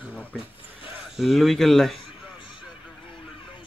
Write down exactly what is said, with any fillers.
ลุยกันเลย